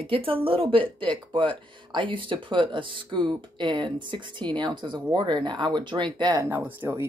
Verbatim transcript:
It gets a little bit thick, but I used to put a scoop in sixteen ounces of water and I would drink that and I would still eat